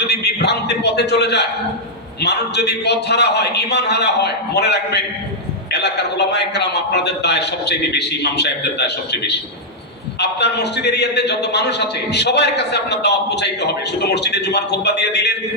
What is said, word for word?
যদি বিভ্রান্তি পথে চলে যায়, মানুষ যদি পথ হারা হয়, ঈমান হারা হয়, মনে রাখবেন এলাকার উলামায়ে কেরাম আপনাদের দায় সবচেয়ে বেশি, ইমাম সাহেবদের দায় সবচেয়ে বেশি। আপনার মসজিদ এরিয়াতে যত মানুষ আছে সবার কাছে আপনার দাওয়াত পৌঁছাইতে হবে। শুধু মসজিদে জুমার খুতবা দিয়ে দিলেন